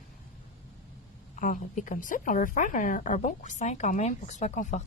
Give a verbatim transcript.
enrober comme ça. Puis on veut faire un, un bon coussin quand même pour que ce soit confortable.